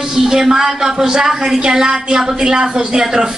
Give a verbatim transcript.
γεμάτο από ζάχαρη και αλάτι από τη λάθος διατροφή.